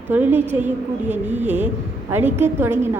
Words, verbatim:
தொழிலை செய்யக்கூடிய நீயே அழிக்கத் தொடங்கினாய்.